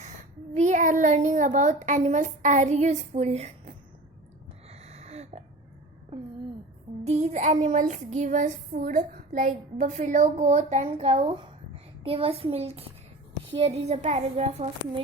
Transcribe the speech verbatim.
we are learning about animals are useful. These animals give us food, like buffalo, goat and cow give us milk. Here is a paragraph of milk.